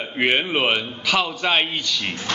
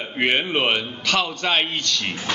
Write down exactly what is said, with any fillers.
圆轮套在一起，